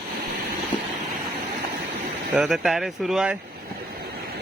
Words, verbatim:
तर आता तयारी सुरू आहे.